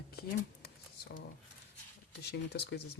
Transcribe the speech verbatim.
aqui, só deixei muitas coisas